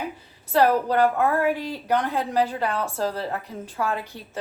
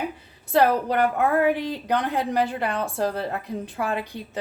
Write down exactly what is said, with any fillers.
So what I've already gone ahead and measured out so that I can try to keep the